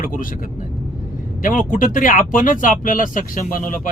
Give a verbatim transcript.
करू शकत नाहीत. त्यामुळे कुठंतरी आपणच आपल्याला सक्षम बनवलं पाहिजे.